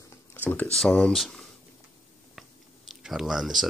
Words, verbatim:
Let's look at Psalms. Try to line this up.